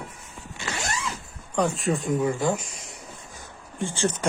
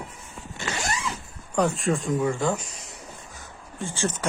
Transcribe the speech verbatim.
Açıyorsun burada. Bir çift